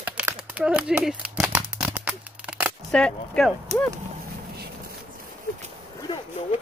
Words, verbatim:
Oh jeez. Set, go. We don't know what